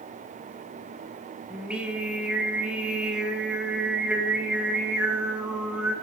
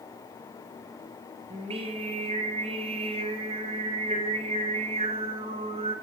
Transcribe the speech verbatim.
Me